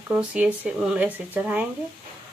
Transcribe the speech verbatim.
crochet से ऊन ऐसे चढ़ाएंगे